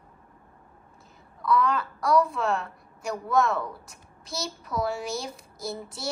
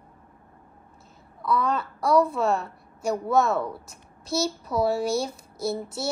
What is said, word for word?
All over the world, people live in